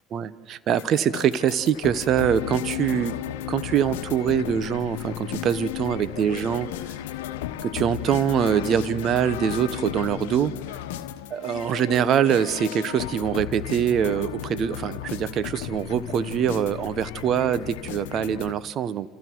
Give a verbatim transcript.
Ouais. Bah, après c'est très classique, heu, ça, heu, quand tu quand tu es entouré de gens, enfin quand tu passes du temps avec des gens que tu entends, heu, dire du mal des autres dans leur dos, heu, en général, c'est quelque chose qu'ils vont répéter, heu, auprès de enfin, je veux dire quelque chose qu'ils vont reproduire, heu, envers toi dès que tu vas pas aller dans leur sens donc